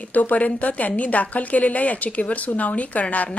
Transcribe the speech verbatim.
तोपर्यंत त्यांनी दाखल केलेल्या याचिकेवर सुनावणी करणार नाही।